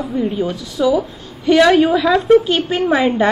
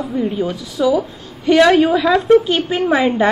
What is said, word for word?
videos. So here you have to keep in mind that